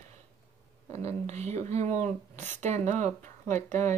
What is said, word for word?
And then he, he won't stand up like that.